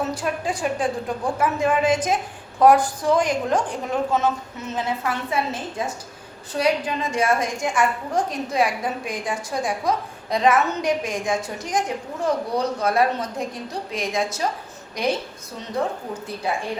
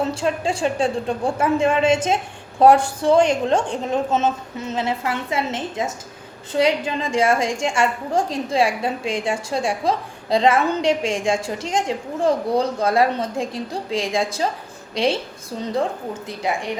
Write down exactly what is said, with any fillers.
ছোট্ট ছোট্ট দুটো বোতাম দেওয়া রয়েছে ফর শো। এগুলো এগুলোর কোনো মানে ফাংশান নেই, জাস্ট শোয়ের জন্য দেওয়া হয়েছে। আর পুরো কিন্তু একদম পেয়ে যাচ্ছ দেখো রাউন্ডে পেয়ে যাচ্ছ, ঠিক আছে, পুরো গোল গলার মধ্যে কিন্তু পেয়ে যাচ্ছ এই সুন্দর কুর্তিটা। এই